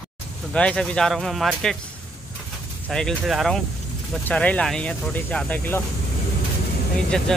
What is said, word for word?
तो गाइस अभी जा रहा हूँ मैं मार्केट, साइकिल से जा रहा हूँ। बस चराई लानी है थोड़ी सी, आधा किलो।